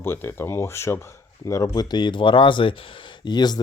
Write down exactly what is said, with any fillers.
робити, тому щоб не робити її два рази, їздити